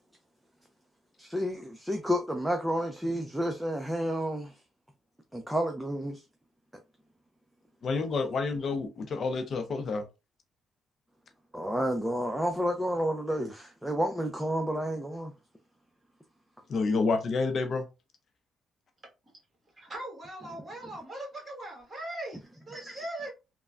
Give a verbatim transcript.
She she cooked the macaroni cheese dressing, ham, and collard greens. Why you go? Why you go with your old lady to her folks' house? Oh, I ain't going. I don't feel like going all today. They want me to come, but I ain't going. No, you gonna watch the game today, bro? Oh well, oh well, oh motherfucker well. Hey, stay silly.